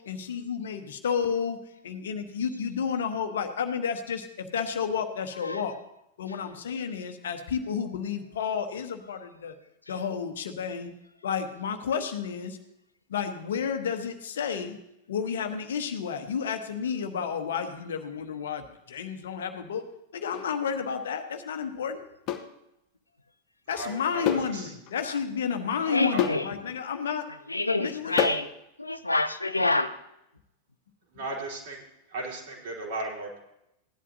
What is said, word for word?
and see who made the stove, and, and if you you doing a whole, like, I mean, that's just, if that's your walk, that's your walk. But what I'm saying is, as people who believe Paul is a part of the, the whole shebang, like, my question is, like, where does it say where we having the issue at? You asking me about, oh, why you never wonder why James don't have a book? Nigga, I'm not worried about that. That's not important. That's mind wondering. That should be in a mind wondering. Like, nigga, I'm not. Nigga, what Please watch for yeah. No, I just think I just think that a lot of more